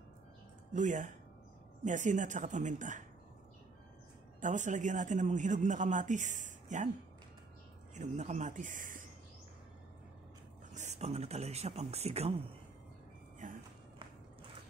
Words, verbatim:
luya, may asin at saka paminta. Tapos lalagyan natin ng mga hinog na kamatis. Yan. Hinog na kamatis. Pang ano talaga siya, pang sigang. Yan.